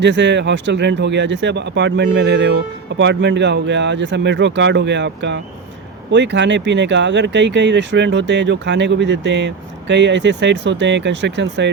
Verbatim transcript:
जैसे hostel rent हो गया, जैसे आप अपार्टमेंट में रह रहे हो अपार्टमेंट का हो गया, जैसा मेट्रो कार्ड हो गया आपका, वही खाने पीने का। अगर कई कई रेस्टोरेंट होते हैं जो खाने को भी देते हैं, कई ऐसे साइट्स होते हैं कंस्ट्रक्शन साइट